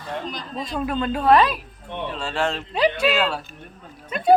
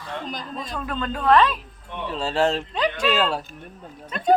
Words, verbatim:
Mau xong được mình thôi. Là ra phép chứ là